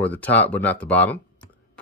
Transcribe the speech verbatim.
for the top, but not the bottom.